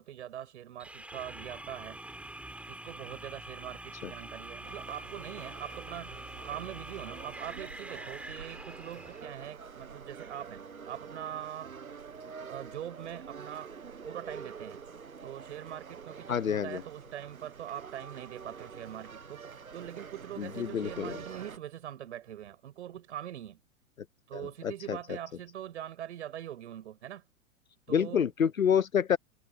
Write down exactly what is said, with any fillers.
बहुत ही ज़्यादा share market का ज्ञाता है, इसको बहुत ज़्यादा शेयर मार्केट की जानकारी है। मतलब आपको नहीं है, आप तो अपना काम में बिजी हो ना। अब आप एक चीज़ देखो कि कुछ लोग तो क्या है, मतलब जैसे आप हैं, आप अपना जॉब में अपना पूरा टाइम देते हैं, तो शेयर मार्केट क्योंकि हाँ जी हाँ होता है जी तो उस टाइम पर तो आप टाइम नहीं दे पाते हो शेयर मार्केट को। तो लेकिन कुछ लोग ऐसे जी जो शेयर बिल्कुल। मार्केट में ही सुबह से शाम तक बैठे हुए हैं, उनको और कुछ काम ही नहीं है। अच्छा तो सीधी सी अच्छा बात अच्छा है, अच्छा आपसे अच्छा। तो जानकारी ज़्यादा ही होगी उनको, है ना? तो बिल्कुल, क्योंकि वो उसका